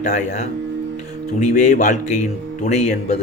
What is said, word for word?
டாயா துணிவே வாழ்க்கையின் துணை என்பது